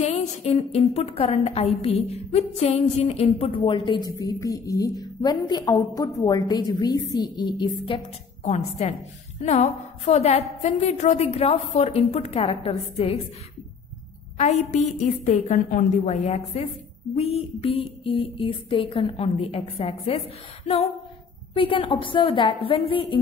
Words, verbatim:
change in input current I P with change in input voltage V P E when the output voltage V C E is kept constant. Now, for that, when we draw the graph for input characteristics, I P is taken on the y-axis, V B E is taken on the x-axis. Now, we can observe that when we